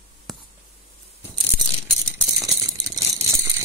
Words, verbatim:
(no speech)